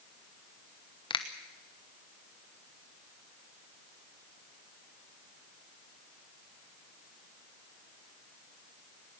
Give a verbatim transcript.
(no speech)